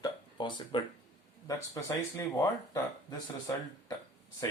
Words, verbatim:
possible. That's precisely what uh, this result